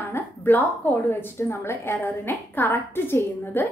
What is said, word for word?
ആണ് block code വെച്ചിട്ട് നമ്മൾ എററിനെ കറക്റ്റ് ചെയ്യുന്നത്.